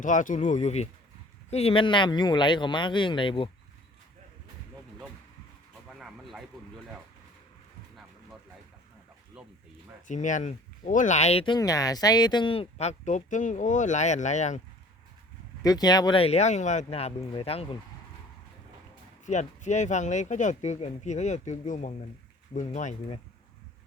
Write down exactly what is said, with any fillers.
ท่อทูรูอยู่พี่คือที่แม่น้ำอยู่ไหลเข้ามาคือยังไงบุล่มล่มเพราะว่าน้ำมันไหลปุ่นอยู่แล้วน้ำมันลดไหลจากข้างดอกล่มตีมากซีเมนโอ้ไหลทั้งหญ้าใส่ทั้งผักตบทั้งโอ้ไหลอันไหลอย่างตึกแห่บ่ได้แล้วยังว่าหน้าบึงไปทั้งพุ่นเสียดเสียให้ฟังเลยเขาเจ้าตึกอันพี่เขาเจ้าตึกอยู่หม่องนั้นบึงน้อยใช่มั้ย